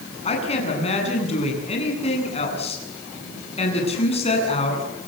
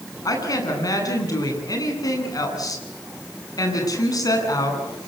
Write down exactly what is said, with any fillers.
I can't imagine doing anything else. And the two set out